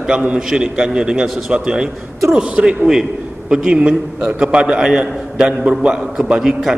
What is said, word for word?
kamu mensyirikkannya dengan sesuatu yang lain, terus straight away pergi men, uh, kepada ayat dan berbuat kebajikan